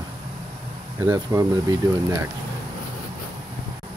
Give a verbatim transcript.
And that's what I'm going to be doing next.